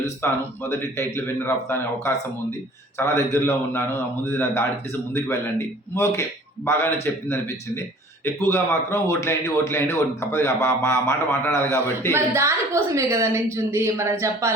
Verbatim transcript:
గెలుస్తాను, మొదటి title winner అవుతాను అవకాశం ఉంది, చాలా దగ్గరలో ఉన్నాను, ముందు దాడి చేసి ముందుకు వెళ్ళండి. ఓకే, బాగానే చెప్పింది అనిపించింది. ఎక్కువగా మాత్రం ఓట్లేయండి ఓట్లేయండి తప్పదు, మా మాట మాట్లాడాలి కాబట్టి దానికోసమే కదా నించుంది మనం చెప్పాలి.